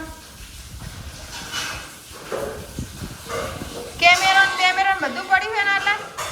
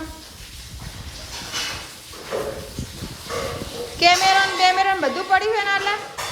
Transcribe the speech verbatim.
કેમેરો કેમેરો બધું પડ્યું છે ને એટલે